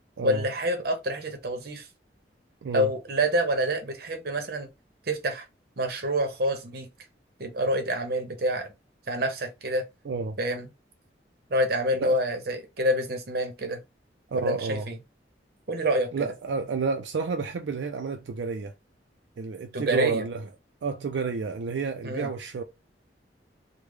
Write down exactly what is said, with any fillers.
اه. ولا حابب اكتر حته التوظيف؟ مم. او لا ده ولا ده، بتحب مثلا تفتح مشروع خاص بيك، تبقى رائد اعمال بتاع بتاع نفسك كده، اه. فاهم؟ رائد اعمال اللي لا. هو زي كده بيزنس مان كده، اه. ولا انت شايف اه. ايه؟ قول لي رايك كده. لا، انا بصراحه انا بحب اللي هي الاعمال التجاريه، ال- التجاره تجاريه. اللي اه التجاريه اللي هي البيع امم. والشراء.